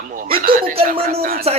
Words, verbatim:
Itu bukan menurut saya.